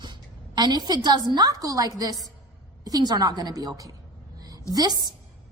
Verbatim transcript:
And if it does not go like this, things are not going to be okay. This